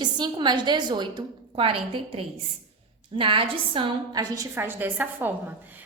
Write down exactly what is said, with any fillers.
e cinco mais dezoito, quarenta e três. Na adição, a gente faz dessa forma.